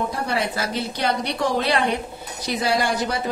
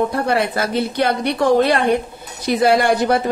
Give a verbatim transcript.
मोठा करायचा. गिलकी अगदी कोवळी आहेत, शिजायला अजिबात